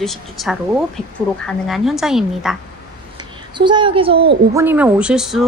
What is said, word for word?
십 주차로 백 퍼센트 가능한 현장입니다. 소사역에서 오 분이면 오실 수